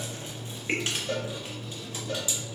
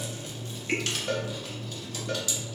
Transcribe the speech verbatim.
(no speech)